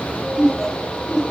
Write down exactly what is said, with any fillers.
(no speech)